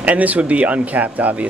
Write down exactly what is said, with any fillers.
And this would be uncapped, obviously.